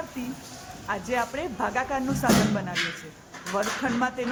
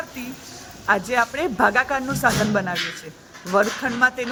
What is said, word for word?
આજે આપણે ભાગાકારનું સાધન બનાવીએ છીએ. વર્ગખંડમાં તેનું